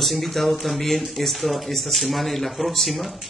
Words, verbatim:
Los he invitado también esta, esta semana y la próxima